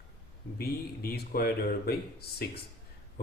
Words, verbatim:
b d square divided by six.